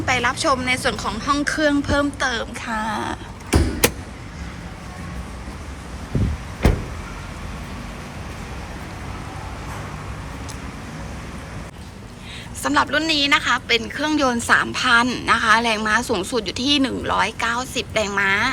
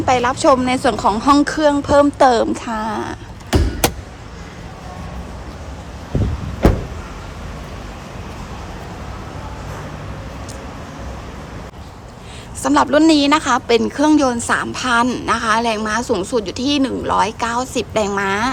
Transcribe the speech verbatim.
ไปรับชมในส่วนของห้องเครื่องเพิ่มเติมค่ะสำหรับรุ่นนี้นะคะเป็นเครื่องยนต์ สามพัน นะคะแรงม้าสูงสุดอยู่ที่หนึ่งร้อยเก้าสิบแรงม้า